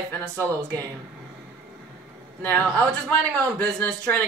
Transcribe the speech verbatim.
in a solos game. Now, I was just minding my own business, trying to